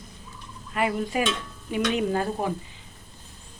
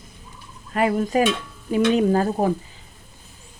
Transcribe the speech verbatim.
ให้วุ้นเส้นนิ่มๆนะทุกคน